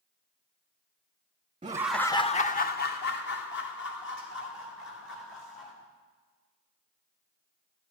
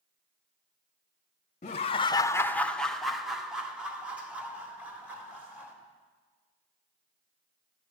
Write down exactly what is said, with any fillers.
(no speech)